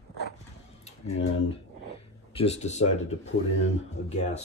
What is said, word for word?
and just decided to put in a gas